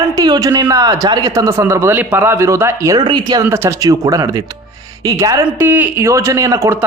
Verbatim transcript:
Guarantee ಯೋಜನೆಯನ್ನು ಜಾರಿಗೆ ತಂದ ಸಂದರ್ಭದಲ್ಲಿ ಪರ ವಿರೋಧ ಎರಡು ರೀತಿಯಾದಂಥ ಚರ್ಚೆಯೂ ಕೂಡ ನಡೆದಿತ್ತು. ಈ ಗ್ಯಾರಂಟಿ ಯೋಜನೆಯನ್ನು ಕೊಡ್ತಾ